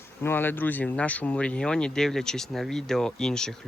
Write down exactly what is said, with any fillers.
Ну, але, друзі, в нашому регіоні, дивлячись на відео інших